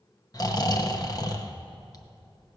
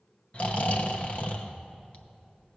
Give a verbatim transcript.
(no speech)